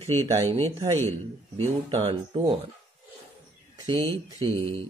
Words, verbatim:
three dimethyl butane two one, three three